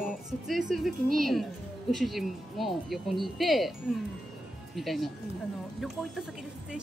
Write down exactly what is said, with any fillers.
撮影するときにご主人も横にいて、うん、みたいな。あの旅行行った先で撮影